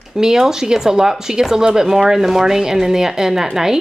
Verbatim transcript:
meal. She gets a lot, she gets a little bit more in the morning and in the and at night.